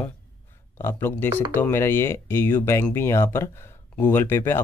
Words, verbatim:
तो आप लोग देख सकते हो मेरा ये ए यू बैंक भी यहाँ पर गूगल पे पे